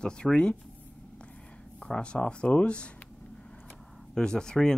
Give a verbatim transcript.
the three. Cross off those. There's a three in